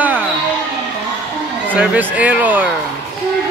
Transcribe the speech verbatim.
Service error.